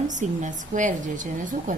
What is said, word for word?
sigma square જે છે એને શું કરે